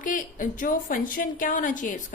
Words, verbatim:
कि जो फंक्शन क्या होना चाहिए इसका,